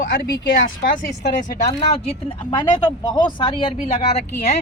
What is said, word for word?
अरबी के आसपास इस तरह से डालना। जितने मैंने तो बहुत सारी अरबी लगा रखी है।